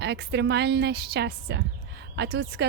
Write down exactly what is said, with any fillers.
екстремальне щастя. А тут